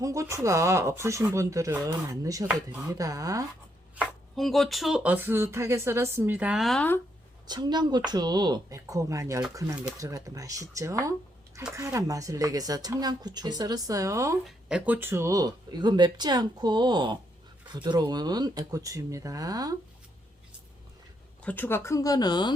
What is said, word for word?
홍고추가 없으신 분들은 안 넣으셔도 됩니다. 홍고추 어슷하게 썰었습니다. 청양고추 매콤한 얼큰한 게 들어가도 맛있죠. 칼칼한 맛을 내기 위해서 청양고추 썰었어요. 애고추, 이거 맵지 않고 부드러운 애고추입니다. 고추가 큰 거는